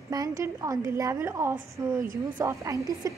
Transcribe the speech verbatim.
maintained on the level of uh, use of antiseptic